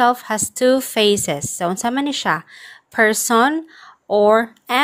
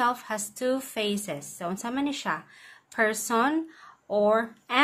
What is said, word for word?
has two faces. So, unsa man ni siya? Person or